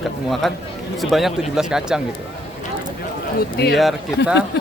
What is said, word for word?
Muakan sebanyak tujuh belas kacang gitu. Biar kita